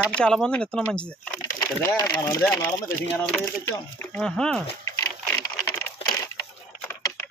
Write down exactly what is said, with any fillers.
చేప చాలా బాగుంది, విత్తనం మంచిది. మనదే తెచ్చాం.